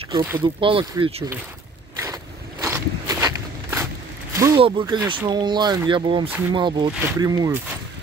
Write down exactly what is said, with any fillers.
Подупало к вечеру. Было бы, конечно, онлайн, я бы вам снимал бы вот напрямую